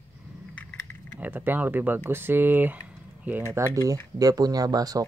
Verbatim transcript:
Ya, tapi yang lebih bagus sih ya ini tadi, dia punya bakso